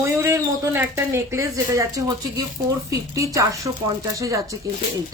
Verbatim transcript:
ময়ূরের মতন একটা নেকলেস, যেটা যাচ্ছে হচ্ছে গিয়ে ফোর ফিফটি চারশো পঞ্চাশে যাচ্ছে কিন্তু এইটা।